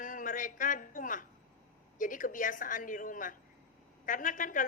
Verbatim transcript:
mereka di rumah. Jadi kebiasaan di rumah. Karena kan kalau